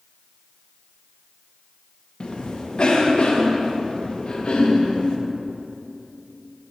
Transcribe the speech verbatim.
(no speech)